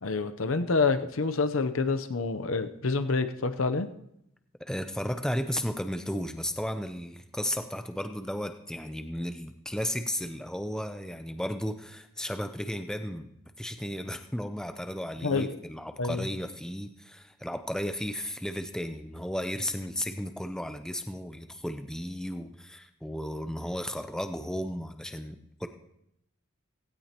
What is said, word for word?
ايوه، طب انت في مسلسل كده اسمه بريزون بريك اتفرجت عليه؟ آه، اتفرجت عليه بس ما كملتهوش. بس طبعا القصة بتاعته برضو دوت يعني من الكلاسيكس اللي هو يعني برضو شبه بريكنج باد. مفيش اتنين يقدروا ان هم يعترضوا عليه في ايوه. العبقرية فيه. العبقرية فيه في ليفل تاني، ان هو يرسم السجن كله على جسمه ويدخل بيه و... وان هو يخرجهم علشان